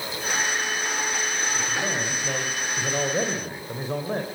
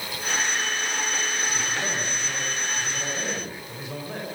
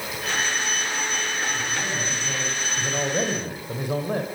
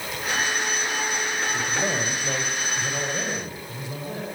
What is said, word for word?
He's already on his own leg.